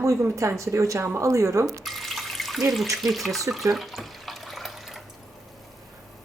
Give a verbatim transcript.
Uygun bir tencere ocağıma alıyorum. bir buçuk litre sütü